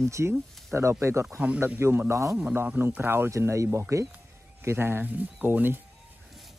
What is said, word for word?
chiến ta đọc về cọt không đợt vô mà đó mà đó không crowd trên này bỏ cái cái thà cô đi